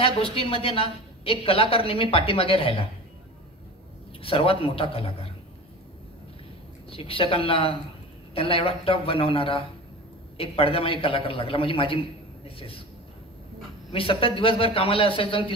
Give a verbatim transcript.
या गोष्टींमध्ये ना एक कलाकार नेहमी पाठीमागे राहिला, सर्वात मोठा कलाकार, शिक्षकांना त्यांना एवढा टफ बनवणारा एक पडद्यामागे कलाकार लागला, म्हणजे माझी मिसेस. मी सतत दिवसभर कामाला असायचो.